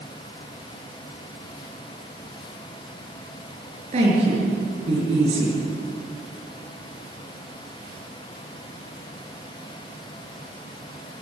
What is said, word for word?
Thank you. Be easy.